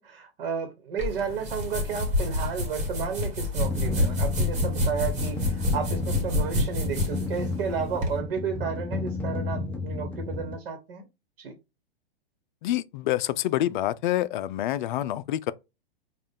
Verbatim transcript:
अ, मैं ये जानना चाहूँगा कि आप फ़िलहाल वर्तमान में किस नौकरी में हो? आपने जैसा बताया कि आप इसमें अपना भविष्य नहीं देखते, तो क्या इसके अलावा और भी कोई कारण है जिस कारण आप अपनी नौकरी बदलना चाहते हैं? जी। जी, ब सबसे बड़ी बात है अ, मैं जहाँ नौकरी कर